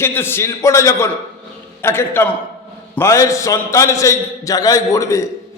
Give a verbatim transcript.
কিন্তু শিল্পটা যখন এক একটা মায়ের সন্তান সেই জায়গায় গড়বে,